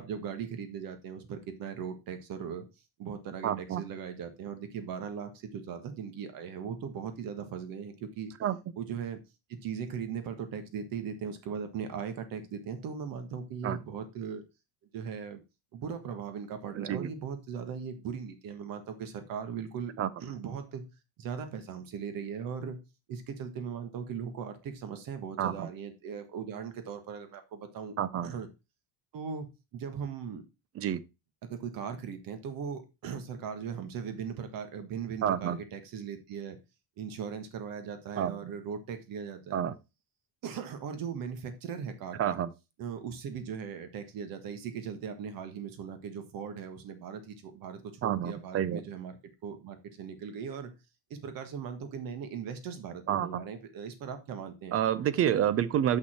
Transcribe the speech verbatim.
जब गाड़ी खरीदने जाते हैं उस पर कितना है रोड टैक्स और बहुत तरह के हाँ, हाँ। टैक्सेस लगाए जाते हैं और देखिए बारह लाख से जो ज़्यादा जिनकी आय है वो तो बहुत ही ज़्यादा फँस गए हैं क्योंकि हाँ, हाँ। वो जो है ये चीज़ें खरीदने पर तो टैक्स देते ही देते हैं, उसके बाद अपने आय का टैक्स देते हैं। तो मैं मानता हूँ कि ये हाँ। बहुत जो है बुरा प्रभाव इनका पड़ रहा है और जी। ये बहुत ज़्यादा ये एक बुरी नीति है। मैं मानता हूँ कि सरकार बिल्कुल हाँ, हाँ। बहुत ज़्यादा पैसा हमसे ले रही है और इसके चलते मैं मानता हूँ कि लोगों को आर्थिक समस्याएँ बहुत हाँ, ज़्यादा आ हाँ। रही हैं। अ, उदाहरण के तौर पर अगर मैं आपको बताऊँ हाँ, हाँ। तो जब हम जी। अगर कोई कार खरीदते हैं तो वो सरकार जो है हमसे विभिन्न प्रकार अ, भिन्न-भिन्न हाँ, प्रकार हाँ। के टैक्सेस लेती है, इंश्योरेंस करवाया जाता है हाँ, और रोड टैक्स लिया जाता है। हाँ। और जो मैन्युफैक्चरर है कार हाँ, का हाँ। अ, उससे भी जो है टैक्स लिया जाता है। इसी के चलते आपने हाल ही में सुना कि जो फोर्ड है उसने भारत ही छो भारत को हाँ, छोड़ हाँ। दिया, भारत सही में बात जो है। है मार्केट को मार्केट से निकल गई और इस प्रकार से मानता हूँ कि नए-नए इन्वेस्टर्स भारत में हाँ, नहीं आ हाँ। रहे हैं। प इस पर आप क्या मानते हैं? अ, देखिए अ, बिल्कुल मैं भी